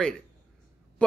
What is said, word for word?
But